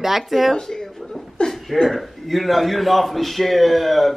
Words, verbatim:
Back to him. Share. You didn't. You didn't offer to share